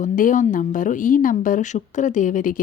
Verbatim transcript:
ಒಂದೇ ಒಂದು ನಂಬರು. ಈ ನಂಬರು ಶುಕ್ರ ದೇವರಿಗೆ